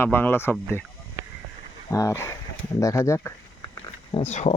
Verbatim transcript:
বাংলা শব্দে। আর দেখা যাক সব